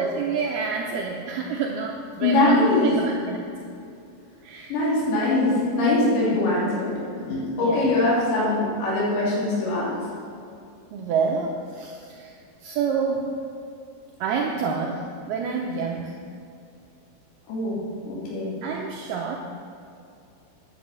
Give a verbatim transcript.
Definitely an answer. I don't know. Very Nice. Nice, nice. Nice way to answer it. Okay, you have some other questions to ask. Well, so I am tall when I'm young. Oh, okay. I'm short